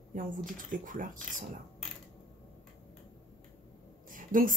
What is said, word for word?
Et on vous dit toutes les couleurs qui sont là. Donc